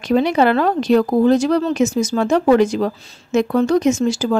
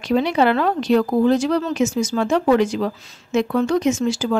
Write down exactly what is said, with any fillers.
रखिबेनी कारण घी कुहुली जीव और किसमिश मध्य पोड़ी जीव। देखंतु किसमिश टी